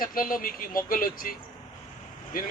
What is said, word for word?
చెట్లలో మీకు మొగ్గలు వచ్చి